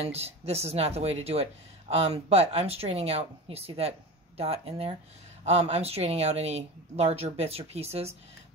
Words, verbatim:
and this is not the way to do it. Um, but I'm straining out, you see that dot in there? Um, I'm straining out any larger bits or pieces.